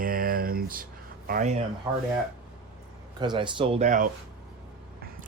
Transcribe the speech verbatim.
and I am hard at, because I sold out